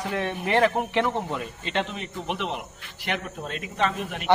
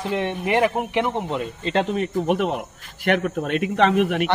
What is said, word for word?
আসলে মেয়ের এখন কেন কম পড়ে এটা তুমি একটু বলতে পারো, শেয়ার করতে পারো, এটা কিন্তু আমিও জানি।